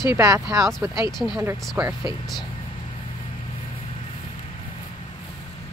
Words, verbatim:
Two bath house with eighteen hundred square feet.